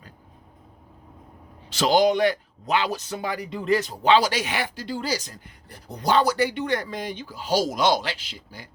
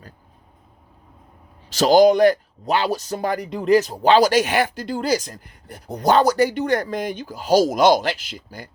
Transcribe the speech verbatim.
So all that, why would somebody do this? Or why would they have to do this? And why would they do that, man? You can hold all that shit, man.